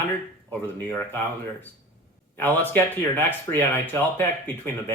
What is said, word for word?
over the New York Islanders. Now let's get to your next free N H L pick between the